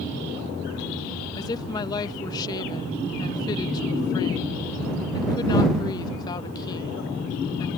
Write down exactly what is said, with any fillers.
as if my life were shaven and fitted to a frame, and could not breathe without a key, and